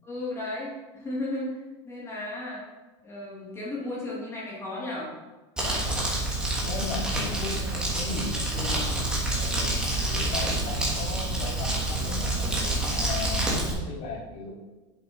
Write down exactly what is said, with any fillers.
Ừ đấy. Nên là ờ, kiếm được môi trường như này mới khó nhở. Thế bạn có cái cái cái gì cái cái bạn bạn có bạn bạn bạn bạn bạn bạn bạn bạn bạn bạn bạn bạn bạn bạn bạn bạn bạn bạn bạn bạn bạn